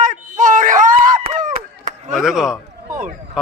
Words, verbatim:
देखो